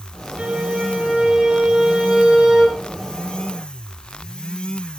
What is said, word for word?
(no speech)